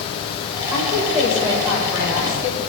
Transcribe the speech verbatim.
Active face right up, brass.